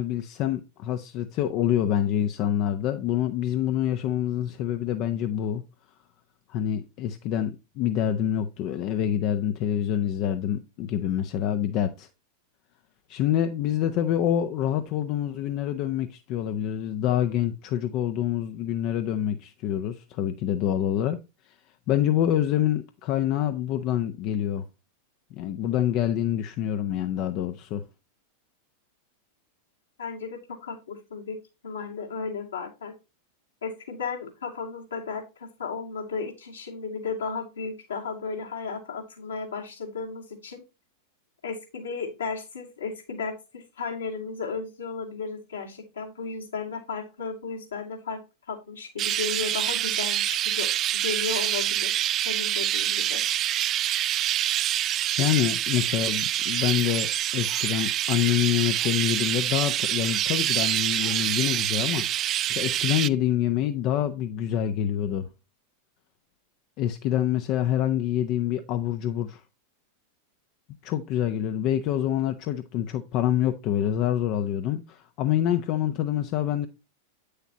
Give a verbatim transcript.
bilsem hasreti oluyor bence insanlarda. Bunu bizim bunu yaşamamızın sebebi de bence bu. Hani eskiden bir derdim yoktu böyle. Eve giderdim, televizyon izlerdim gibi mesela bir dert. Şimdi biz de tabii o rahat olduğumuz günlere dönmek istiyor olabiliriz. Daha genç çocuk olduğumuz günlere dönmek istiyoruz. Tabii ki de doğal olarak. Bence bu özlemin kaynağı buradan geliyor. Yani buradan geldiğini düşünüyorum yani daha doğrusu. Bence de çok haklısın. Büyük ihtimalle öyle zaten. Eskiden kafamızda dert tasa olmadığı için şimdi bir de daha büyük, daha böyle hayata atılmaya başladığımız için eski de dersiz, eski dertsiz hallerimizi özlüyor olabiliriz gerçekten. Bu yüzden de farklı, bu yüzden de farklı tatmış gibi geliyor. Daha güzelmiş gibi geliyor olabilir. Senin dediğin gibi. Yani mesela ben de eskiden annemin yemeklerini yediğimde daha ta- yani tabii ki de annemin yemeği yine güzel ama mesela eskiden yediğim yemeği daha bir güzel geliyordu. Eskiden mesela herhangi yediğim bir abur cubur çok güzel geliyordu. Belki o zamanlar çocuktum, çok param yoktu böyle zar zor alıyordum. Ama inan ki onun tadı mesela ben